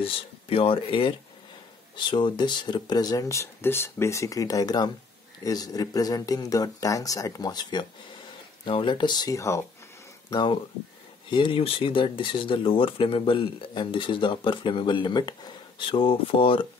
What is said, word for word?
is pure air. So this represents, this basically diagram is representing the tank's atmosphere. Now let us see how. Now here you see that this is the lower flammable and this is the upper flammable limit. So for